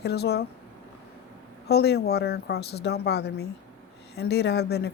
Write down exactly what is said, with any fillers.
as well. Holy and water and crosses don't bother me. Indeed, I have been